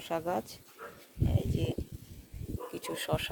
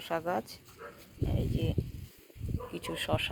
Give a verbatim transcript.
শসা গাছ, এই যে কিছু শসা